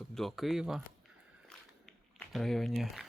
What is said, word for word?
до Києва в районі